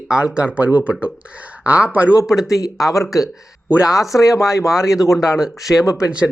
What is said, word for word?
ആൾക്കാർ പരുവപ്പെട്ടു. ആ പരുവപ്പെടുത്തി അവർക്ക് ഒരു ആശ്രയമായി മാറിയതുകൊണ്ടാണ് ക്ഷേമ പെൻഷൻ